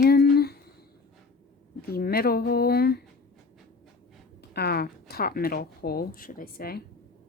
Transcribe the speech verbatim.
in the middle hole, uh, top middle hole, should I say.